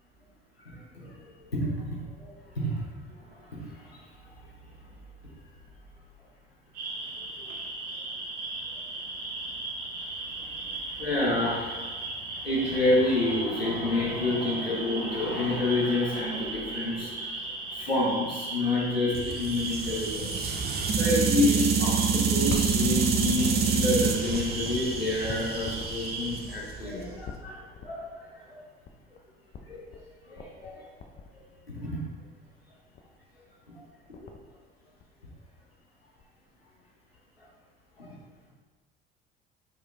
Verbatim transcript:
Yeah, it really is. It make you think about the intelligence and the different forms, not just the human intelligence. Like these octopus seem to be interplanetary, they are looking at clear.